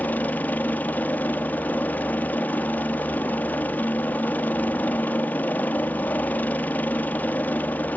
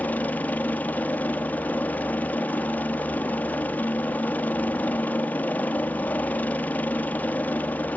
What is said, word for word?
(no speech)